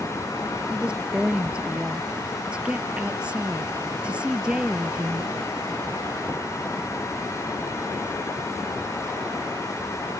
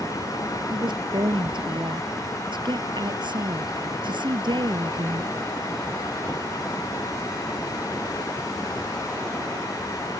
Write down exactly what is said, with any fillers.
He was burning to be off, to get outside, to see Gale again.